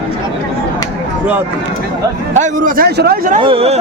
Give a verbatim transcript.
Hai guru, saya suruh, suruh.